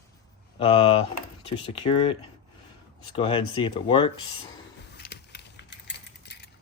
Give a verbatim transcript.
uh, to secure it. Let's go ahead and see if it works.